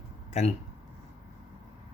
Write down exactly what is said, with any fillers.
กัน